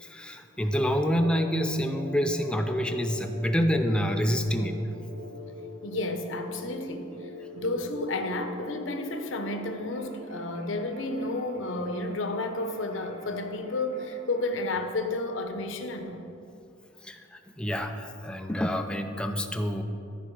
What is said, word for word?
In the long run, I guess embracing automation is uh, better than uh, resisting it. Yes, absolutely. Those who adapt will benefit from it the most. Uh, there will be no, uh, you know, drawback of for the for the people who can adapt with the automation and all. Yeah, and uh, when it comes to